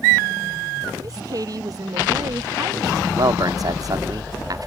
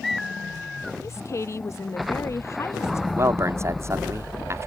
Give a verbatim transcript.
Miss Katie was in the very height. Well, Burnside suddenly, after